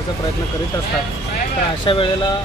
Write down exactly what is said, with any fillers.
प्रयत्न करीत असतात. तर अशा वेळेला